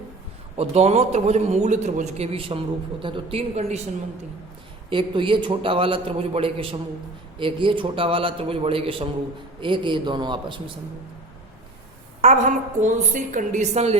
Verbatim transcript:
और दोनों त्रिभुज मूल त्रिभुज के भी समरूप होता है। तो तीन कंडीशन बनती हैं, एक तो ये छोटा वाला त्रिभुज बड़े के समरूप, एक ये छोटा वाला त्रिभुज बड़े के समरूप, एक ये दोनों आपस में समरूप। अब हम कौन सी कंडीशन ले